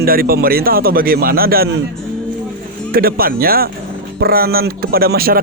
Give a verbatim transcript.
dari pemerintah atau bagaimana, dan kedepannya peranan kepada masyarakat